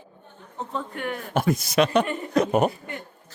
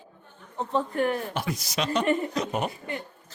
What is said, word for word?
오빠 그 아니 진짜? 어?